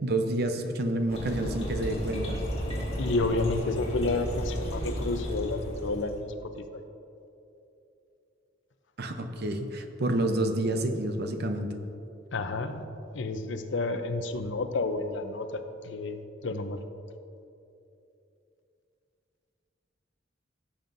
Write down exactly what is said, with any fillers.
Dos días escuchando la misma canción sin que se dé cuenta. Y obviamente esa fue la canción más reproducida durante todo el año en Spotify. Ok, por los dos días seguidos, básicamente. Ajá, es, está en su nota o en la nota que lo nombra.